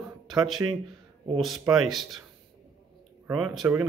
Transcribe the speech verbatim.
touching or spaced. Right, so we're going